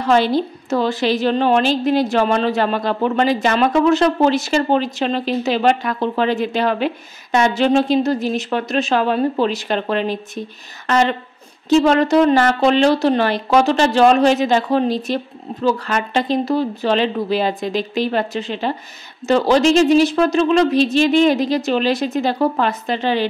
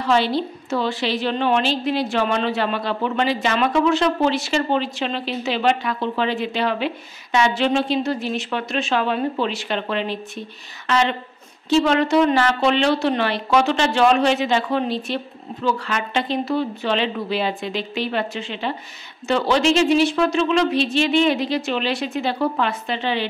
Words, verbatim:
হয়নি। তো সেই জন্য অনেক দিনের জমানো জামা কাপড়, মানে জামা কাপড় সব পরিষ্কার পরিচ্ছন্ন, কিন্তু এবার ঠাকুর ঘরে যেতে হবে, তার জন্য কিন্তু জিনিসপত্র সব আমি পরিষ্কার করে নিচ্ছি। আর কি বলতো, না করলেও তো নয়, কতটা জল হয়েছে দেখো, নিচে পুরো ঘাটটা কিন্তু জলে ডুবে আছে, দেখতেই পাচ্ছ সেটা। তো ওদিকে জিনিসপত্রগুলো ভিজিয়ে দিয়ে এদিকে চলে এসেছি, দেখো পাস্তাটা রেডি